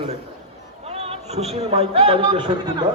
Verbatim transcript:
সুশীল মাইতি বাড়ি কেশরপুরা